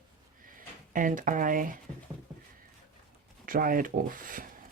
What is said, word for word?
and I dry it off.